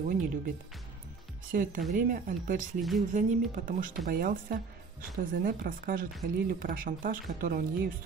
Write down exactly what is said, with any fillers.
его не любит. Все это время Альпер следил за ними, потому что боялся, что Зейнеп расскажет Халилю про шантаж, который он ей устроил.